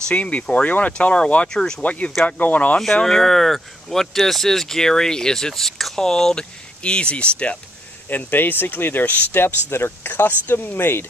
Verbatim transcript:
seen before. You want to tell our watchers what you've got going on down here? Sure. What this is, Gary, is it's called Easy Step. And basically they're steps that are custom made.